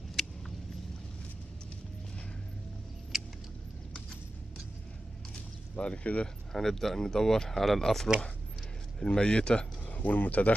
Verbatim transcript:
بعد كده هنبدأ ندور على الأفرع الميتة والمتداخلة.